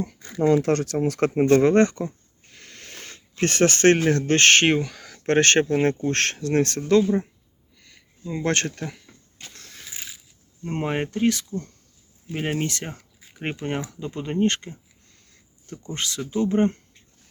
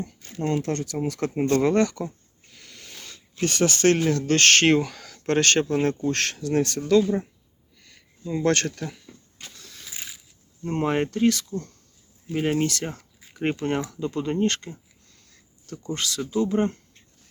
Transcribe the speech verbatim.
Навантажується мускат медовий легко. Після сильних дощів перещеплений кущ, з ним все добре. Ви бачите, немає тріску біля місця кріплення до подоніжки. Також все добре.